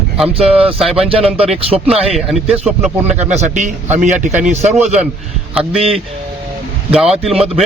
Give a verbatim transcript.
आमचं साहेबांच्या नंतर एक स्वप्न आहे आणि ते स्वप्न पूर्ण करण्यासाठी आम्ही या ठिकाणी सर्वजण अगदी गावातील मतभेद